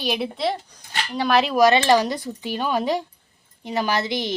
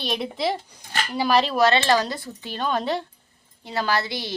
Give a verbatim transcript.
எடுத்து இந்த மாதிரி உரல்ல வந்து சுற்றிலும் வந்து இந்த மாதிரி